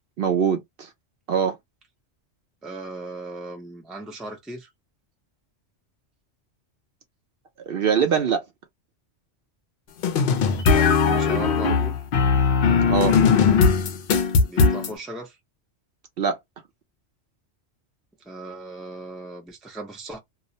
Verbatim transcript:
موجود. اه. آم، عنده شعر كتير؟ غالبا لا. شعر برضه؟ اه. بيطلع فوق الشجر؟ لا. آه، بيستخبى في الصحراء؟